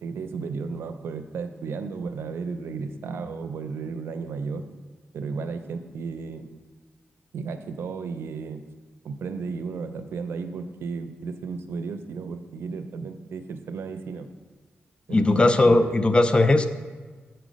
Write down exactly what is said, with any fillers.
de grado superior nomás por estar estudiando, por haber regresado, por ir un año mayor. Pero igual hay gente que, que cacha y todo y que comprende que uno no está estudiando ahí porque quiere ser un superior, sino porque quiere realmente ejercer la medicina. ¿Y tu caso, y tu caso es ese?